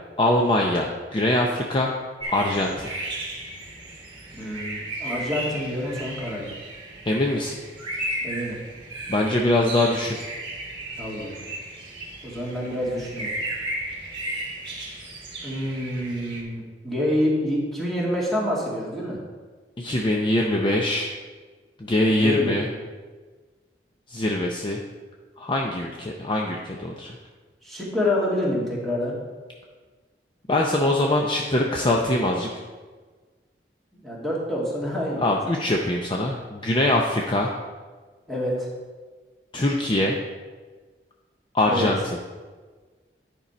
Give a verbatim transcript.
Almanya, Güney Afrika, Arjantin. Hmm, Arjantin diyorum, son karar. Emin misin? Eminim. Bence biraz daha düşün. Allah'ım. O zaman ben biraz düşünüyorum. Hmm, iki bin yirmi beşten bahsediyoruz değil mi? iki bin yirmi beş G yirmi zirvesi hangi ülke, hangi ülkede olacak? Şıkları alabilir miyim tekrardan? Ben sana o zaman şıkları kısaltayım azıcık. Ya dört de olsa daha iyi. Tamam, üç yapayım sana. Güney Afrika. Evet. Türkiye. Arjantin.